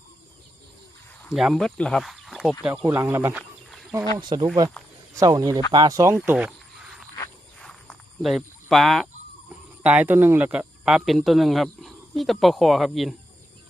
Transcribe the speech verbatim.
ยามเบิดแล้วครับครบแล้วคู่หลังแล้วบันโอ้สรุปว่าเศร้านี่ได้ปลาสองตัวได้ปลาตายตัวหนึ่งแล้วก็ปลาเป็นตัวหนึ่งครับนี่แต่ปลาคอครับยิน